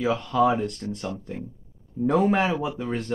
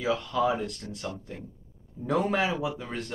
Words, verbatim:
your hardest in something, no matter what the result